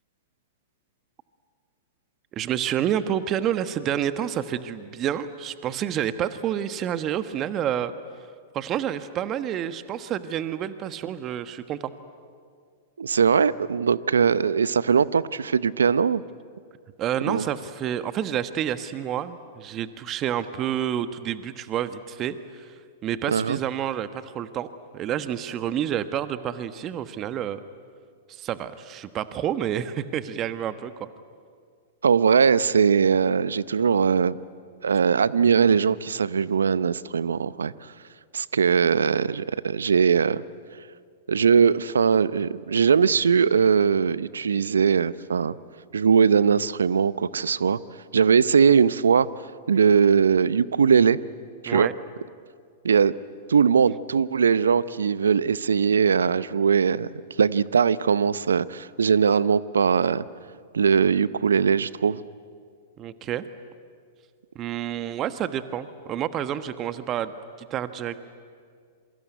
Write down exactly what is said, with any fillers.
Je me suis remis un peu au piano là ces derniers temps, ça fait du bien. Je pensais que j'allais pas trop réussir à gérer. Au final, euh, franchement, j'arrive pas mal et je pense que ça devient une nouvelle passion. Je, je suis content. C'est vrai? Donc, euh, et ça fait longtemps que tu fais du piano? Euh, non, ça fait. En fait, je l'ai acheté il y a six mois. J'y ai touché un peu au tout début, tu vois, vite fait, mais pas Uhum. suffisamment. J'avais pas trop le temps. Et là, je m'y suis remis. J'avais peur de pas réussir. Au final, euh, ça va. Je suis pas pro, mais j'y arrive un peu quoi. En vrai, c'est, euh, j'ai toujours euh, euh, admiré les gens qui savaient jouer un instrument, en vrai. Parce que euh, j'ai, euh, je, enfin, j'ai jamais su euh, utiliser, euh, enfin, jouer d'un instrument ou quoi que ce soit. J'avais essayé une fois le ukulélé, tu Ouais. vois. Il y a tout le monde, tous les gens qui veulent essayer à jouer euh, de la guitare, ils commencent euh, généralement par euh, le ukulélé, je trouve. Ok. Hmm, ouais, ça dépend. Euh, moi, par exemple, j'ai commencé par la guitare jack.